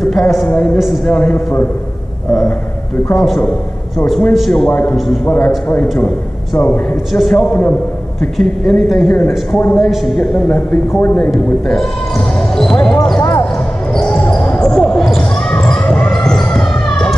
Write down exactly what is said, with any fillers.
Passing lane, this is down here for uh, the crown shoulder. So it's windshield wipers is what I explained to them. So it's just helping them to keep anything here, and it's coordination, getting them to be coordinated with that. Wait, what?